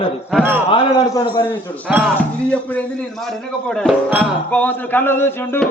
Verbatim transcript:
ఆలడు అనుకున్న పరమేశ్వరుడు ఇది ఎప్పుడైంది నేను మాట వినకపోవడానికి భగవంతుడు కళ్ళ చూసిండు